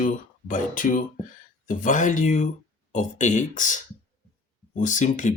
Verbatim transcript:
by two, the value of x will simply